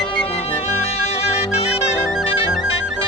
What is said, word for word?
(no speech)